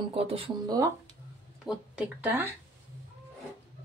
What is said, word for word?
কত সুন্দর প্রত্যেকটা